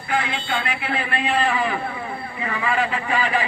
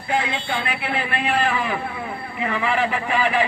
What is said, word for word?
ये कहने के लिए नहीं आया हूँ कि हमारा बच्चा आ जाए।